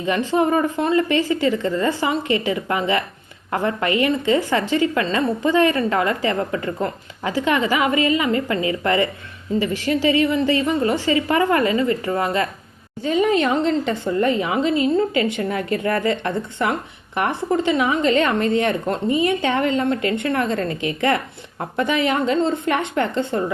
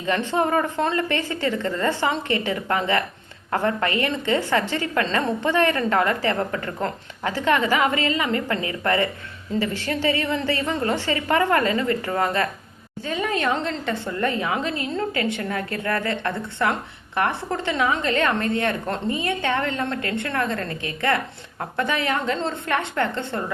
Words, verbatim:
கன்சு அவரோட ஃபோனில் பேசிட்டு இருக்கிறத சாங் கேட்டு இருப்பாங்க. அவர் பையனுக்கு சர்ஜரி பண்ண முப்பதாயிரம் டாலர் தேவைப்பட்டிருக்கும். அதுக்காக தான் அவர் எல்லாமே பண்ணியிருப்பாரு. இந்த விஷயம் தெரிய வந்த இவங்களும் சரி பரவாயில்லன்னு விட்டுருவாங்க. இதெல்லாம் யாங்கன்கிட்ட சொல்ல யாங்கன் இன்னும் டென்ஷன் ஆகிடுறாரு. அதுக்கு சாங், காசு கொடுத்த நாங்களே அமைதியாக இருக்கோம், நீ ஏன் தேவையில்லாமல் டென்ஷன் ஆகுறன்னு கேட்க, அப்போ தான் யாங்கன் ஒரு ஃப்ளாஷ்பேக்கை சொல்கிறான்.